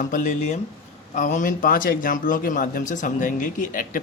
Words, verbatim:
Example ले लिए हम। अब हम इन पांच एग्जाम्पलों के माध्यम से समझेंगे कि एक्टिव